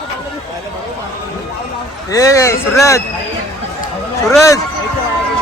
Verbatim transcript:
ए Suraj Suraj